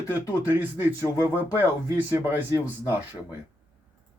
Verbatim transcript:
Тут різницю ВВП в вісім разів з нашими.